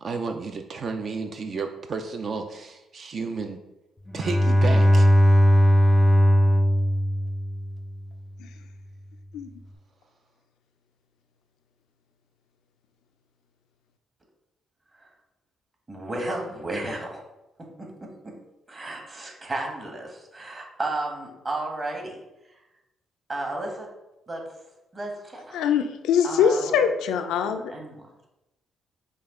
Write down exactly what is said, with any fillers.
I want you to turn me into your personal human piggy bank. Well, well. Scandalous. Um, alrighty. Uh, Alyssa, let's, let's check. Um, is this Uh, your job? and what?